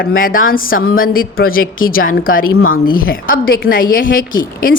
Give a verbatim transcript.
मैदान संबंधित प्रोजेक्ट की जानकारी मांगी है। अब देखना यह है कि इन